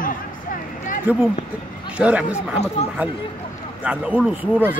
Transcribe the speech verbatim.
اكتبوا شارع باسم محمد في المحله، يعلقوا له صوره